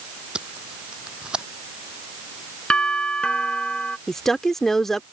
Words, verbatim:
He stuck his nose up